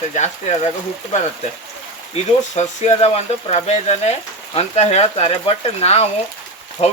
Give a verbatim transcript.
ಜಾಸ್ತಿ ಆದಾಗ ಹುಟ್ಟು ಬರುತ್ತೆ. ಇದು ಸಸ್ಯದ ಒಂದು ಪ್ರಭೇದನೆ ಅಂತ ಹೇಳ್ತಾರೆ. ಬಟ್ ನಾವು